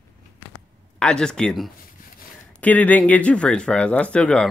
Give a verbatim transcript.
I just kidding. Kitty didn't get you french fries. I still got them.